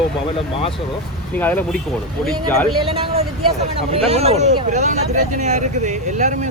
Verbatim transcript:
மொபைல மாசம் நீங்க அதில் முடிக்கணும் முடிச்சால் அப்படிதான் பிரச்சனையா இருக்குது எல்லாருமே